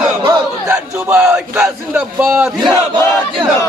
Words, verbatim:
যুব ঐক্য জিন্দাবাদ।